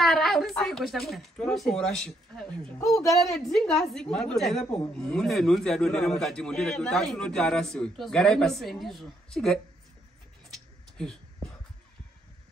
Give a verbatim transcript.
Ara urisei koshtamwe. Torasora shi. Kugara nedzingazi kuguta. Mune nhunzi yadonera mukati mondere totatu noti arasiwe. Garai pasi. Chiga.